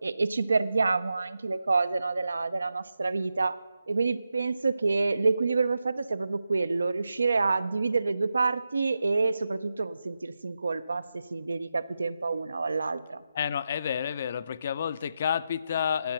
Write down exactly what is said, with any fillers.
e e ci perdiamo anche le cose, no, della della nostra vita. E quindi penso che l'equilibrio perfetto sia proprio quello, riuscire a dividere le due parti e soprattutto non sentirsi in colpa se si dedica più tempo a una o all'altra. Eh no, è vero, è vero, perché a volte capita,